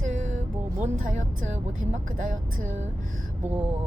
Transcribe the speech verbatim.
다이어트, 뭐 뭔 다이어트, 뭐 덴마크 다이어트, 뭐